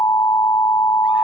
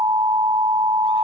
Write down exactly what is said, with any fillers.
(no speech)